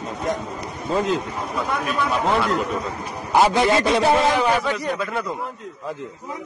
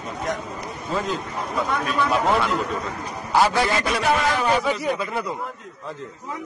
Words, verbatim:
मोहन जी मोहन जी आप बैठिए बैठिए बैठना तुम। हाँ जी।